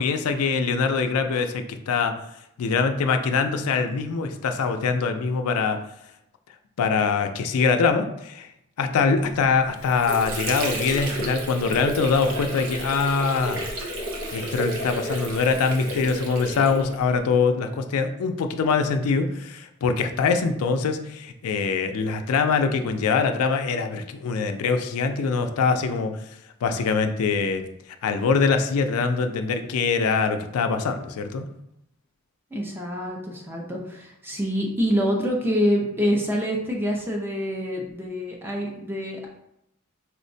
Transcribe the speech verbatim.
piensa que Leonardo DiCaprio es el que está literalmente maquinándose al mismo, está saboteando al mismo para, para que siga la trama, hasta, hasta, hasta llegado bien al final, cuando realmente nos damos cuenta de que, ah, la historia que está pasando no era tan misterioso como pensábamos, ahora todas las cosas tienen un poquito más de sentido, porque hasta ese entonces eh, la trama, lo que conllevaba la trama era pero es que un enredo gigante que uno estaba así como básicamente al borde de la silla tratando de entender qué era lo que estaba pasando, ¿cierto? Exacto, exacto. Sí, y lo otro que eh, sale este que hace de, de, ay, de